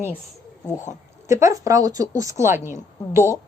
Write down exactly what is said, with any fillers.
ніс, вухо. Тепер вправу цю ускладнюємо. До